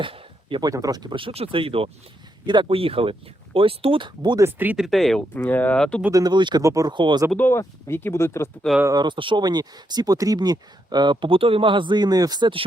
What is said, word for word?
Я потім трошки пришвидшу це відео. І так, поїхали. Ось тут буде стріт-рітейл. Тут буде невеличка двоповерхова забудова, в якій будуть розташовані всі потрібні побутові магазини, все, що